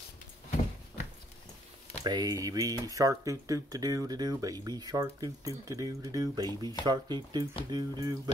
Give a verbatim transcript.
Baby shark doo doo doo doo doo, baby shark doo doo doo doo doo, baby shark doo doo doo doo doo.